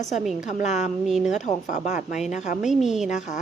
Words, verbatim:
สมิงคำรามมีเนื้อทองฝาบาทไหมนะคะไม่มีนะคะ